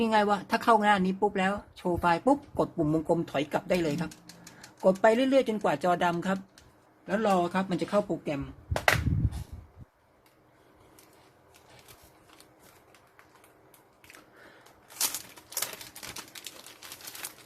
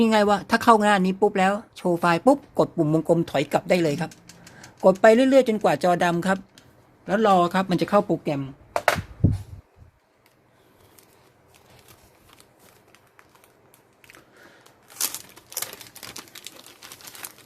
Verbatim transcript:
ยังไงวะถ้าเข้าหน้านี้ปุ๊บแล้วโชว์ไฟล์ปุ๊บกดปุ่มวงกลมถอยกลับได้เลยครับกดไปเรื่อยๆจนกว่าจอดำครับแล้วรอครับมันจะเข้าโปรแกรม